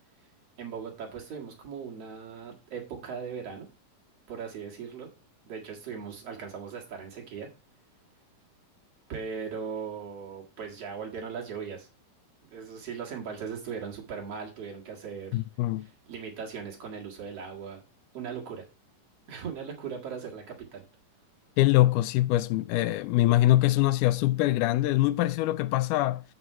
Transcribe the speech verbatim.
En Bogotá pues tuvimos como una época de verano, por así decirlo. De hecho estuvimos, alcanzamos a estar en sequía, pero pues ya volvieron las lluvias. Eso sí, los embalses estuvieron súper mal, tuvieron que hacer Ujú. limitaciones con el uso del agua. Una locura, una locura para ser la capital. Qué loco, sí, pues eh, me imagino que es una ciudad súper grande, es muy parecido a lo que pasa.